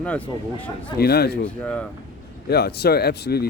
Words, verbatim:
No, it's all bullshit. It's all you know, it's all, yeah. Yeah, it's so absolutely